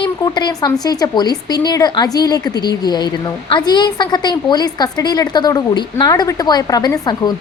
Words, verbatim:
കൂട്ടരെയും സംശയിച്ച police പിന്നീട് അജിയിലേക്ക് തിരിയുകയായിരുന്നു. അജിയെയും സംഘത്തെയും police കസ്റ്റഡിയിലെടുത്തതോടുകൂടി നാടുവിട്ടുപോയ പ്രഭനും സംഘവും